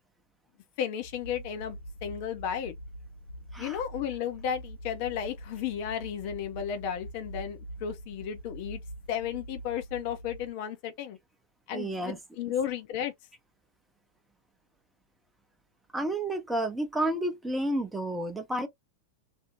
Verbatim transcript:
finishing it in a single bite. You know, we looked at each other like we are reasonable adults and then proceeded to eat seventy percent of it in one sitting and with Yes, zero yes. regrets. I mean, like, uh, we can't be plain though. The pipe